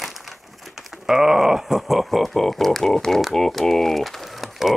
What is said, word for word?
Oh,